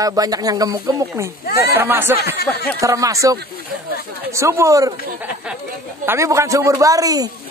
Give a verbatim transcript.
Banyak yang gemuk-gemuk nih, termasuk termasuk subur, tapi bukan subur bari.